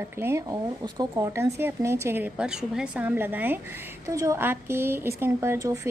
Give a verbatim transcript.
रख लें और उसको कॉटन से अपने चेहरे पर सुबह शाम लगाएं। तो जो आपकी स्किन पर जो